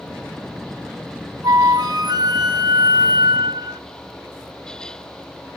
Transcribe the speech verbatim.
(no speech)